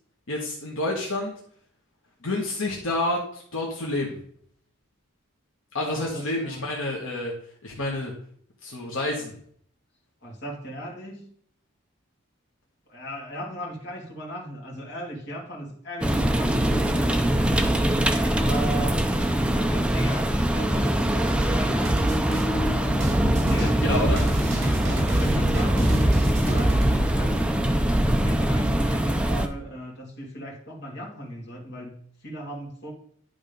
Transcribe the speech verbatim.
jetzt in Deutschland günstig da, dort zu leben? Also was heißt zu leben? Ich meine, äh, ich meine zu reisen. Was sagt ihr ehrlich? Ja, Japan habe ich gar nicht drüber nachgedacht. Also ehrlich, Japan ist ehrlich. Ja, oder? Dass wir vielleicht doch nach Japan gehen sollten, weil viele haben vor